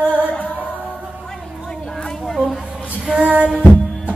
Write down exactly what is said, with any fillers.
ฉัน